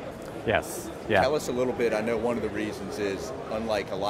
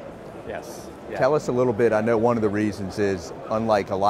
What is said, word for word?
Yes. Yeah. Tell us a little bit. I know one of the reasons is, unlike a lot